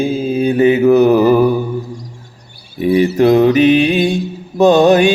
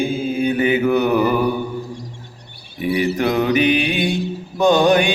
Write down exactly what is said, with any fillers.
গো এ তোরি বই